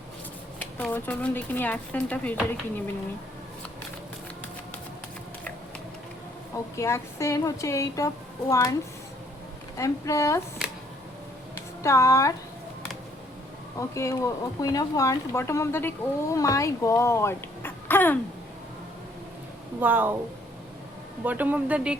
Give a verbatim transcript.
তো চলুন দেখি নি অ্যাকসেন্টটা ফ্রিজারে কি নেবেন উনি। ওকে, অ্যাকসেন্ট হচ্ছে eight of wands, empress, star, okay, queen of wands, bottom of the deck. O my god, wow, bottom of the deck